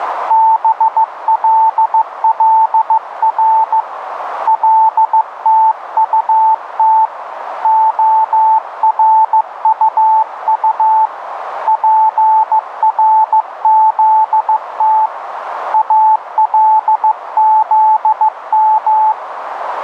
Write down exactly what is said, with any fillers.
(no speech)